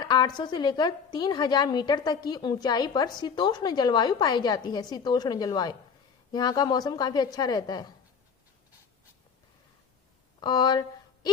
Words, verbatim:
आठ सौ से लेकर तीन हज़ार मीटर तक की ऊंचाई पर शीतोष्ण जलवायु पाई जाती है। शीतोष्ण जलवायु, यहाँ का मौसम काफी अच्छा रहता है। और